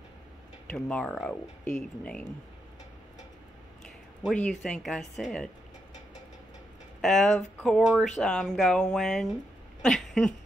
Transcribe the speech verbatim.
tomorrow evening. What do you think I said? Of course I'm going.